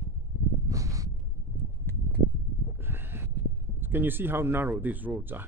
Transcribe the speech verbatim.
Can you see how narrow these roads are?